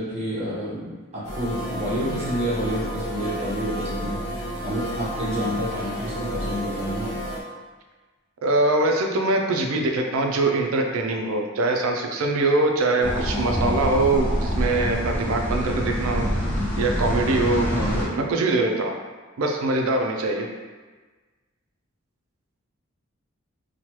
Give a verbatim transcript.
कि आपको बॉलीवुड पसंद है, हॉलीवुड पसंद है, बॉलीवुड पसंद है, अब आपका जॉनर क्या है, उसके बारे में बताना। अ, वैसे तो मैं कुछ भी देख लेता हूँ जो इंटरटेनिंग हो, चाहे साइंस फिक्शन भी हो, चाहे कुछ मसाला हो जिसमें अपना दिमाग बंद करके देखना हो, या कॉमेडी हो, मैं कुछ भी देख लेता हूँ, बस मज़ेदार होनी चाहिए।